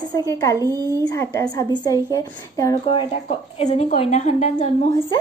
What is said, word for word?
চাগে কালি ছাব্বিছ তাৰিখে তেওঁলোকৰ এটা এজনী কন্যা সন্তান জন্ম হৈছে